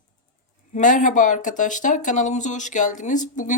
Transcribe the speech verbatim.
Merhaba arkadaşlar, kanalımıza hoş geldiniz. Bugün